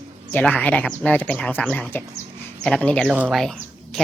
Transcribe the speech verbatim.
เดี๋ยวเราหาให้ได้ครับไม่ว่าจะเป็นหางสามหรือหางเจ็ดแต่ณตอนนี้เดี๋ยวลงไว้